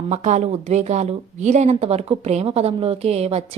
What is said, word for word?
నమ్మకాలు, ఉద్వేగాలు వీలైనంత వరకు ప్రేమ పదంలోకే వచ్చే